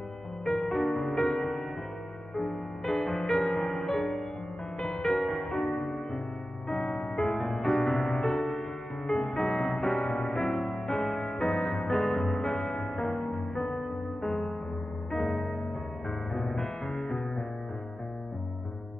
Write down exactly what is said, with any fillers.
(no speech)